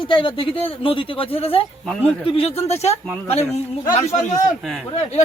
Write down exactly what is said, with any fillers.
এবার দেখি নদীতে কথা মুক্তি বিসর্জন মানে